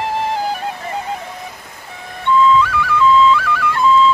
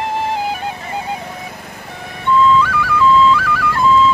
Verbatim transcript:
(no speech)